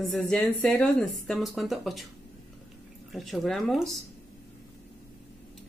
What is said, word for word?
Entonces ya en ceros necesitamos ¿cuánto? ocho. ocho gramos.